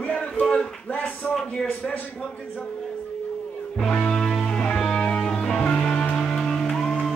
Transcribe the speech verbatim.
We having fun. Last song here, Smashing Pumpkins up last.